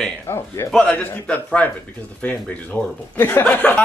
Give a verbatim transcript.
fan. Oh, yeah. But I just yeah. keep that private because the fan base is horrible.